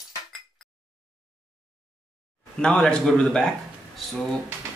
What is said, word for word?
Now let's go to the back. So